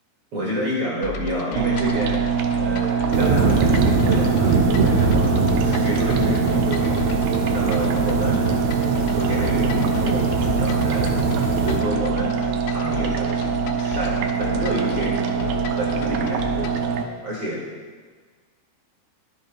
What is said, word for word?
我觉得一点儿没有必要，因为这边呃原来的这个呃直接说是那么我们昨天这个刚才就说我们行业的善很乐意建议和这个理念，而且